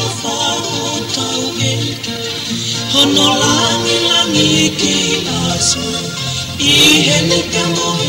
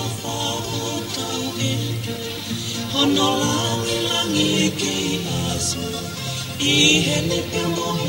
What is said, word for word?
Hono langi langi ki asu I hele